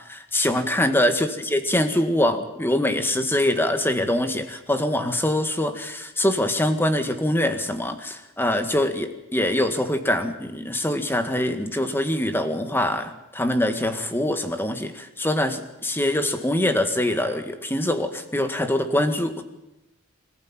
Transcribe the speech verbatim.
喜欢看的就是一些建筑物啊，比如美食之类的这些东西，或者从网上搜索搜索相关的一些攻略什么，呃，就也也有时候会感受一下他就是说异域的文化，他们的一些服务什么东西，说那些就手工业的之类的，平时我没有太多的关注。